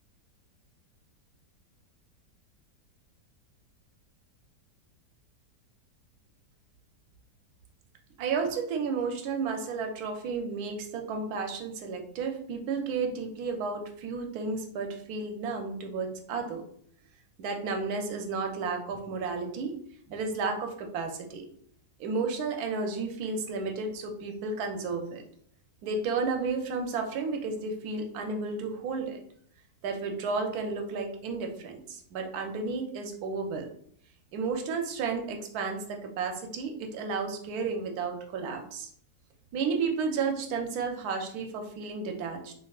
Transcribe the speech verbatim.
I also think emotional muscle atrophy makes the compassion selective. People care deeply about few things but feel numb towards other. That numbness is not lack of morality, it is lack of capacity. Emotional energy feels limited, so people conserve it. They turn away from suffering because they feel unable to hold it. That withdrawal can look like indifference, but underneath is overwhelm. Emotional strength expands the capacity, it allows caring without collapse. Many people judge themselves harshly for feeling detached.